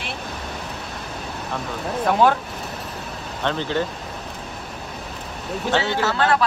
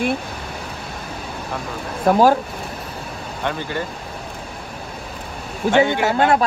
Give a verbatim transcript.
समोर आणि इकडे